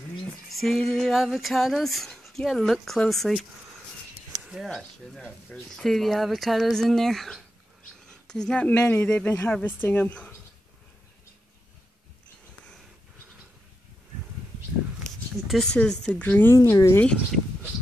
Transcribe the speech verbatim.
See the avocados? You gotta look closely. Yeah, see the avocados in there? There's not many. They've been harvesting them. This is the greenery.